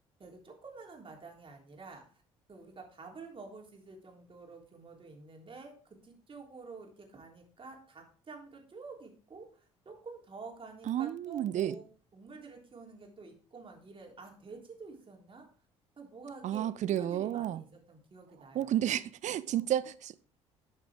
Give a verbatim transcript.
되게 조그마한 마당이 아니라 그 우리가 밥을 먹을 수 있을 정도로 규모도 있는데 그 뒤쪽으로 이렇게 가니까 닭장도 쭉 있고 조금 더 아 가니까 또 네. 뭐 동물들을 키우는 게 또 있고 막 이래. 아 돼지도 있었나? 아 뭐가 아 이렇게 동물들이 많이 그래요? 있었던 기억이 어 나요. 근데 진짜 스